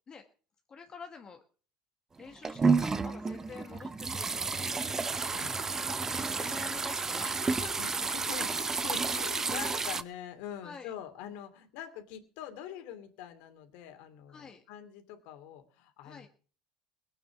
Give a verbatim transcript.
ね、これからでも練習していくことが全然戻ってくると思うので、なんかね、うん、はい。そう、あの、なんかきっとドリルみたいなので、あの、はい。漢字とかを、あのはい。